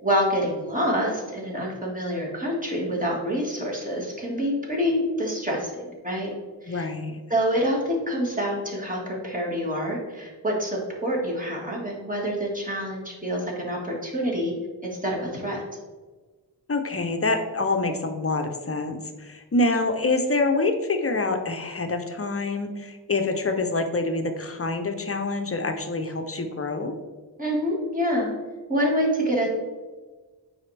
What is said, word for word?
while getting lost in an unfamiliar country without resources can be pretty distressing, right? Right. So it often comes down to how prepared you are, what support you have, and whether the challenge feels like an opportunity instead of a threat. Okay, that all makes a lot of sense. Now, is there a way to figure out ahead of time if a trip is likely to be the kind of challenge that actually helps you grow? hmm yeah. One way to get